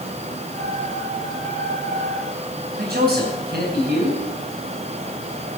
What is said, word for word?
Hey Joseph, can it be you?